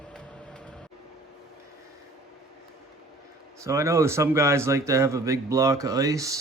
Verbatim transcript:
So I know some guys like to have a big block of ice